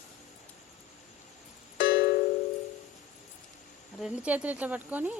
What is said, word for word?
రెండు చేతులు ఇట్లా పట్టుకొని